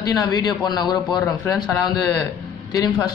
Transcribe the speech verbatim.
பற்றி நான் வீடியோ போடனா கூட போடுறேன் ஃப்ரெண்ட்ஸ். ஆனால் வந்து திரும்பி ஃபஸ்ட்